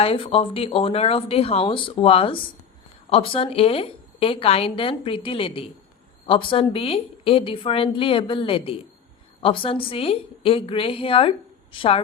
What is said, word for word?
wife of the owner of the house was option A, a kind and pretty lady. Option B, a differently able lady. Option C, a grey-haired, sharp